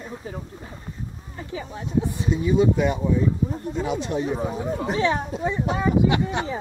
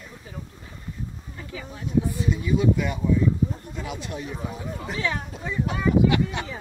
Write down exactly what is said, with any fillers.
I hope they don't do that. I can't watch this. Then you look that way, and I'll tell you about it. Yeah, why aren't you video?